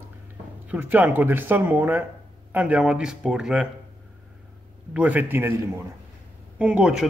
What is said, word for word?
Sul fianco del salmone andiamo a disporre due fettine di limone, un goccio